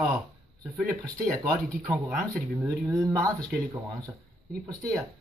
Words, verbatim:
og selvfølgelig præstere godt i de konkurrencer, de vil møde. De vil møde meget forskellige konkurrencer. De præsterer